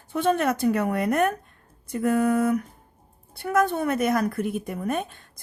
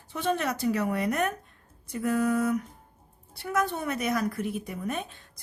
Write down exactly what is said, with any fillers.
소전제 같은 경우에는 지금 층간소음에 대한 글이기 때문에